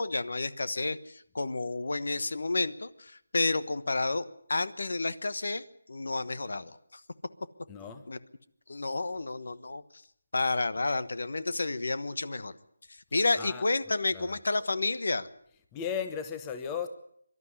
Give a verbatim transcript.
ya no hay escasez como hubo en ese momento, pero comparado antes de la escasez, no ha mejorado. ¿No? No, no, no, no, para nada. Anteriormente se vivía mucho mejor. Mira, y Ah, cuéntame, ¿cómo claro. está la familia? Bien, gracias a Dios.